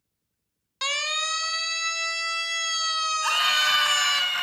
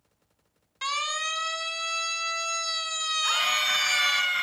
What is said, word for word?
(no speech)